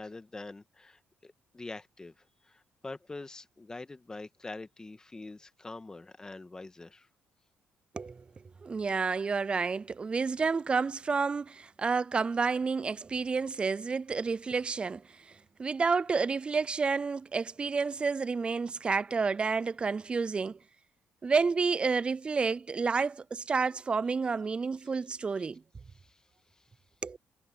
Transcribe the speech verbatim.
rather than reactive. Purpose, guided by clarity, feels calmer and wiser. Yeah, you are right. Wisdom comes from uh, combining experiences with reflection. Without reflection, experiences remain scattered and confusing. When we uh, reflect, life starts forming a meaningful story.